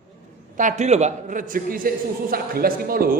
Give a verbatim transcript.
Tadi loh Pak, rezeki susu sak gelas ki mau lho.